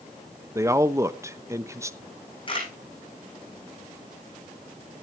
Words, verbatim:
They all looked and considered.